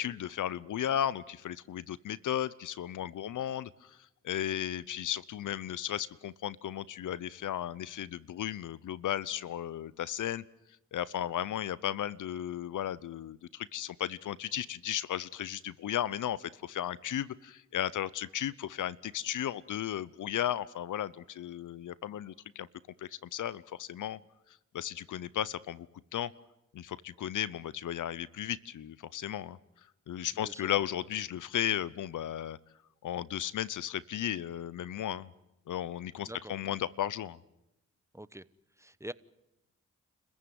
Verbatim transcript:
l'habitude de faire le brouillard, donc il fallait trouver d'autres méthodes qui soient moins gourmandes et puis surtout même ne serait-ce que comprendre comment tu allais faire un effet de brume, heu, global sur, heu, ta scène et enfin vraiment il y a pas mal de voilà de de trucs qui sont pas du tout intuitifs. Tu te dis: «Je rajouterai juste du brouillard», mais non en fait, il faut faire un cube et à l'intérieur de ce cube, faut faire une texture de, heu, brouillard, enfin voilà donc heu, il y a pas mal de trucs un peu complexes comme ça donc forcément, bah, si tu connais pas, ça prend beaucoup de temps. Une fois que tu connais, bon, bah, tu vas y arriver plus vite, tu forcément, hein. Heu, je pense Ouais, que c'est là, vrai. aujourd'hui, je le ferais, heu, bon, bah, en deux semaines, ce serait plié, heu, même moins, hein, en y consacrant D'accord, moins d'heures par jour, hein. OK. Et